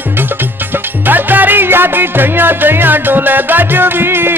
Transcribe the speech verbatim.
तारी यागी जइया जइया डोले गजबी